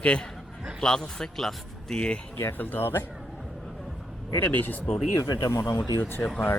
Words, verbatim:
ওকে class আছে, class দিয়ে গিয়ে ফেলতে হবে। এটা বেশি স্পোর্টি, এটা মোটামুটি হচ্ছে আপনার